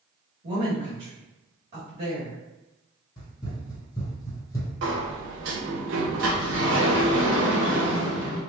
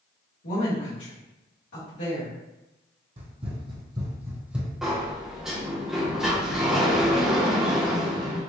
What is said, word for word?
Woman country, up there.